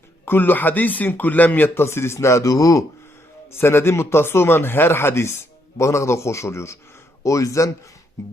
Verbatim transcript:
Kullu hadisin kullem yettasil isnaduhu. Senedi muttasıl olan her hadis. Bakın ne kadar hoş oluyor. O yüzden